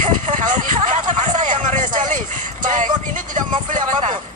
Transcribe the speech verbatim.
Kalau di Anda jangan resiali. Jenggot ini tidak mau pilih apapun.